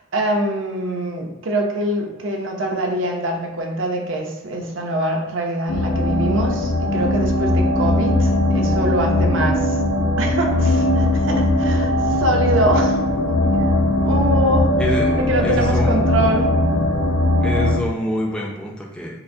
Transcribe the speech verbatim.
Em, creo que, el- que no tardaría en darme cuenta de que es, es la nueva realidad en la que vivimos y creo que después de COVID eso lo hace más sólido. Uh, de que no Ese, ese es tenemos un, control. ese es un muy buen punto que